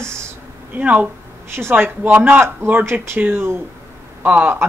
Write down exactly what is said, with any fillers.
you know, she's like, well, I'm not allergic to, uh, I'm